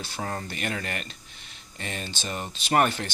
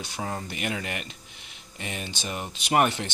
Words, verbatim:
from the internet, and so smiley face